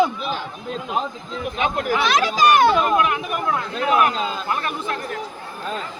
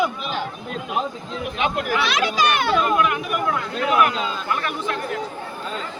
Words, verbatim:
சாப்பாடு